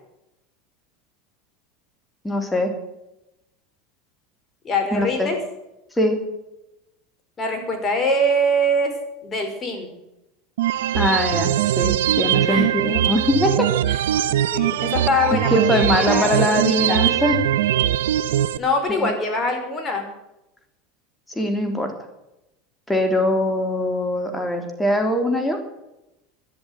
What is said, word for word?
No sé, ¿Ya te no rindes? sé. Sí. La respuesta es delfín. Ah, ya, sí, tiene sentido. Sí, esa estaba Es buena que soy porque mala para la la adivinanza. cosita. No, pero igual llevas alguna. Sí, no importa. Pero, a ver, ¿te hago una yo?